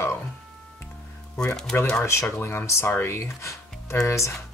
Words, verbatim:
Oh. We really are struggling, I'm sorry. There's